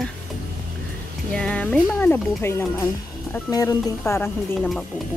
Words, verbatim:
Yan, may mga nabuhay naman. At meron ding parang hindi na mabubuhay.